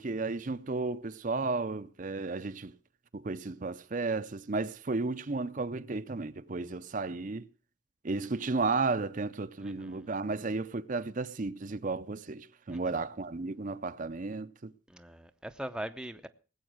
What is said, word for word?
que aí juntou o pessoal, é, a gente ficou conhecido pelas festas, mas foi o último ano que eu aguentei também. Depois eu saí, eles continuaram, até entrou outro no lugar, mas aí eu fui pra vida simples, igual você. Tipo, fui morar com um amigo no apartamento. É, essa vibe.